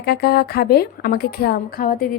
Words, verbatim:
একা একা খাবে, আমাকে খাওয়াতে